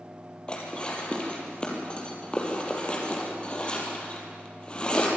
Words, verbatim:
(no speech)